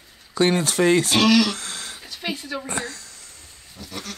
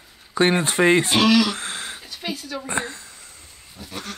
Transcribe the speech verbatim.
Clean its face. Its face is over here.